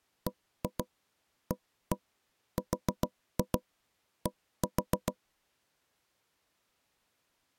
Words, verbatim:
(no speech)